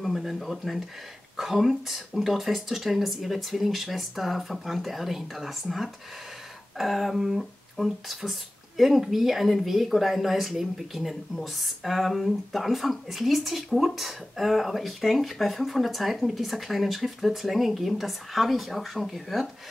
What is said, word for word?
wenn man den Ort nennt, kommt, um dort festzustellen, dass ihre Zwillingsschwester verbrannte Erde hinterlassen hat ähm, und irgendwie einen Weg oder ein neues Leben beginnen muss. Ähm, der Anfang, es liest sich gut, äh, aber ich denke, bei fünfhundert Seiten mit dieser kleinen Schrift wird es Längen geben, das habe ich auch schon gehört.